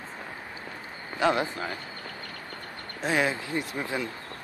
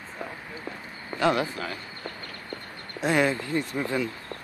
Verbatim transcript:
Oh, that's nice. Hey, he needs to move in.